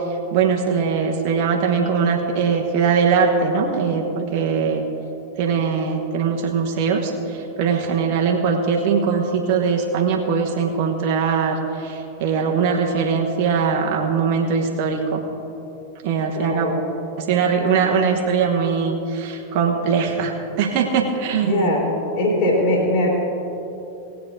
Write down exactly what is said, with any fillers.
bueno, se le, se le llama también como una eh, ciudad del arte, ¿no? Eh, porque tiene, tiene muchos museos, pero en general en cualquier rinconcito de España puedes encontrar eh, alguna referencia a un momento histórico. Eh, al fin y al cabo, ha sido una, una, una historia muy compleja. Yeah, este, me, me